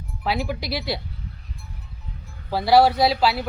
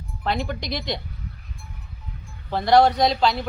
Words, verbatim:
पाणीपट्टी घेते. पंधरा वर्ष झाली पाणी